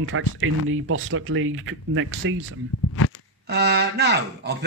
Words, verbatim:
contracts in the Bostock League next season? Uh, no, I